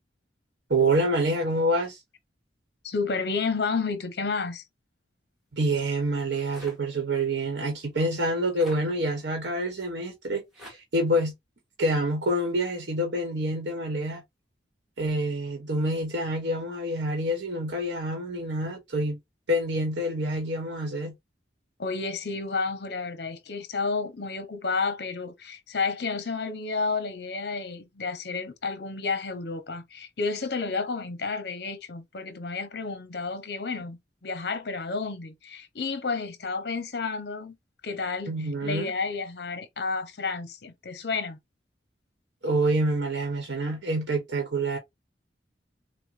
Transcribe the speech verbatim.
Hola, Maleja, ¿cómo vas? Súper bien, Juanjo, ¿y tú qué más? Bien, Maleja, súper, súper bien. Aquí pensando que, bueno, ya se va a acabar el semestre y pues quedamos con un viajecito pendiente, Maleja. Eh, tú me dijiste ah, que íbamos a viajar y eso y nunca viajamos ni nada. Estoy pendiente del viaje que íbamos a hacer. Oye, sí, Juanjo, la verdad es que he estado muy ocupada, pero sabes que no se me ha olvidado la idea de, de hacer el- algún viaje a Europa. Yo de esto te lo iba a comentar, de hecho, porque tú me habías preguntado que, bueno, viajar, pero ¿a dónde? Y pues he estado pensando, ¿qué tal la Ujú. idea de viajar a Francia? ¿Te suena? Oye, Maleja, me suena espectacular.